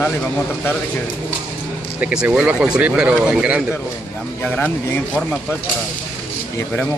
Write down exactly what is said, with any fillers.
Y vamos a tratar de que, de que se vuelva a construir, pero en grande. Pero ya, ya grande, bien en forma, pues, para, y esperemos